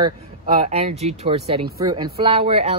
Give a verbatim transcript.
uh, energy towards setting fruit and flower. And